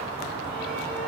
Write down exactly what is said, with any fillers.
(no speech)